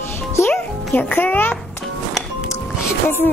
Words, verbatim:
Here, you're correct. This is